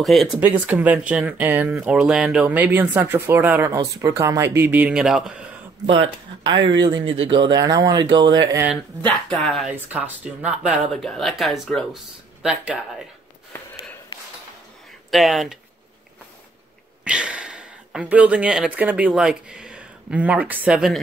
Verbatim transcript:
Okay, it's the biggest convention in Orlando. Maybe in Central Florida, I don't know. SuperCon might be beating it out. But I really need to go there. And I want to go there and that guy's costume. Not that other guy. That guy's gross. That guy. And I'm building it, and it's going to be like Mark seven